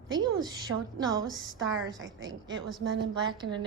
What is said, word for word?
I think it was show. No, it was Stars. I think it was Men in Black and a